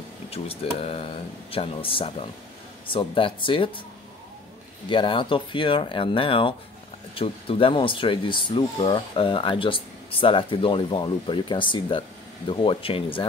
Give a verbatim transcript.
choose the channel seven. So that's it. Get out of here, and now to, to demonstrate this looper, uh, I just selected only one looper. You can see that the whole chain is empty.